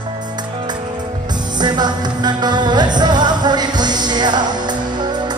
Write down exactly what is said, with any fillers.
Sema, nando wezo hapo ni kuishia